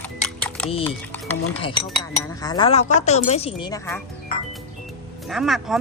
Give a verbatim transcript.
ดีฮอร์โมนไข่เข้ากันนะนะคะแล้วเราก็เติมด้วยสิ่งนี้นะคะน้ำหมักพร้อม